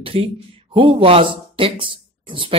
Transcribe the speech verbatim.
three. Who was tax inspector?